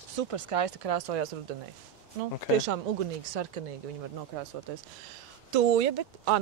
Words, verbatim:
super skaisti krāsojās rudenī. Nu, okay. Tiešām ugunīgi, sarkanīgi viņi var nokrāsoties. Tūja, bet...